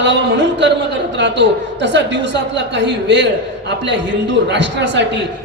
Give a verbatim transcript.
म्हणून कर्म करत राहतो, तसा दिवसातला काही वेळ आपल्या हिंदू राष्ट्रासाठी